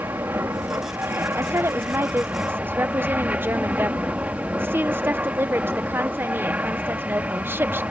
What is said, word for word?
I said it was my business, representing the German government, to see the stuff delivered to the consignee at Constantinople in ship